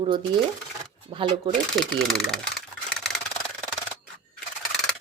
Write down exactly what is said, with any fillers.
গুঁড়ো দিয়ে ভালো করে ফেটিয়ে নিলাম।